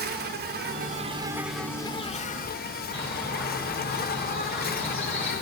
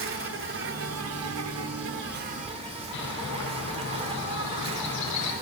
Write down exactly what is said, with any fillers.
(no speech)